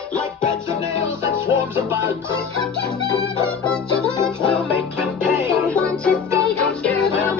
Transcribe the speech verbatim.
Like beds of nails and swarms of bugs. We'll make them pay. Don't scare them.